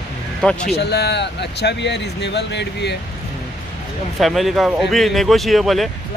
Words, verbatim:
तो अच्छी माशाल्लाह, अच्छा भी है, रिजनेबल रेट भी है, फैमिली का वो भी नेगोशिएबल है।